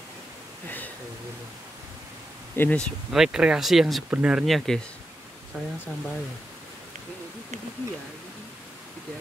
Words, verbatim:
Ini rekreasi yang sebenarnya guys. Sayang sampah ya.